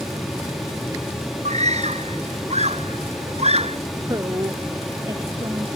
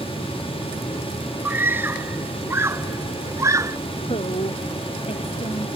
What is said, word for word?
So excellent.